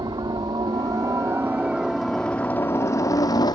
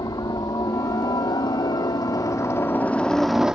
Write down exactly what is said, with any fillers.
(no speech)